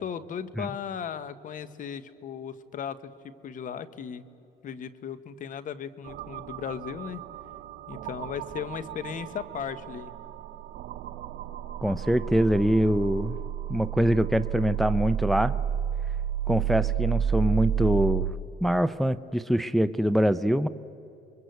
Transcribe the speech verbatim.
Tô doido É. pra conhecer, tipo, os pratos típicos de lá, que acredito eu que não tem nada a ver com muito com o do Brasil, né? Então vai ser uma experiência à parte ali. Com certeza ali, o- uma coisa que eu quero experimentar muito lá. Confesso que não sou muito maior fã de sushi aqui do Brasil,